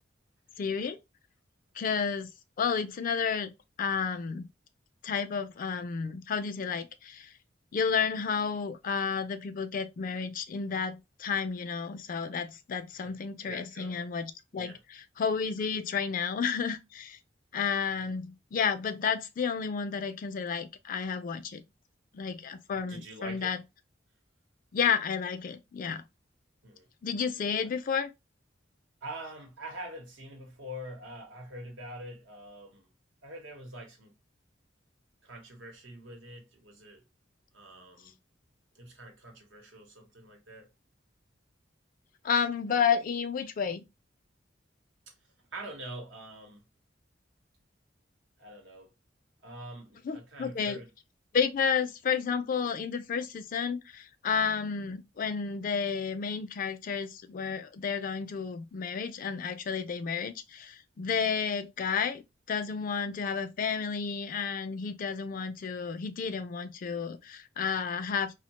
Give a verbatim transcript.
theory, because well, it's another um type of um how do you say, like, you learn how uh the people get married in that time, you know. So that's that's something Yeah, interesting, sure. and what, like, Yeah. how easy it's right now. And yeah, but that's the only one that I can say like I have watched it, like, Did from you from like it? that. Yeah, I like it. Yeah. Mhm. Did you see it before? Um, I haven't seen it before. Uh, I heard about it. Um, I heard there was like some controversy with it. Was it? Um, it was kind of controversial, something like that. Um, but in which way? I don't know. Um, I don't know. Um, I kind of Okay, heard. because for example, in the first season, um, when the main characters were they're going to marriage, and actually they marriage, the guy doesn't want to have a family, and he doesn't want to he didn't want to uh have